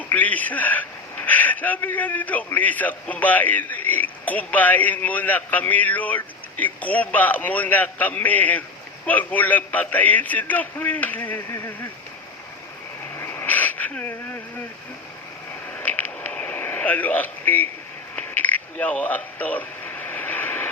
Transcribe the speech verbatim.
Lisa, sabi nga ni Doc Lisa, kumain, kumain mo na kami, Lord. Ikuba mo na kami. Wag mo lang patayin si Doc Willie. Ano acting? Hindi ako aktor.